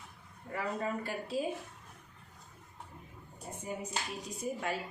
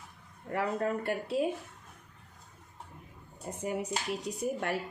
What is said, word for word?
round round करके ऐसे हम इसे कैंची से बारीक